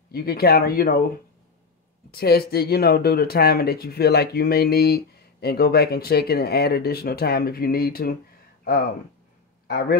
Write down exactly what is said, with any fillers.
you can kind of, you know, test it, you know, do the timing that you feel like you may need, and go back and check it and add additional time if you need to. Um, I really